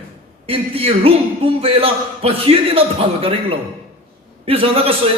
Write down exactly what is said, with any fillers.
in ti rum tum vela pathian in a dhal ka ring lo i zana ka